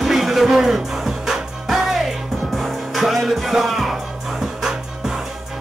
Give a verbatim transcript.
leaving the room. Hey! Silence.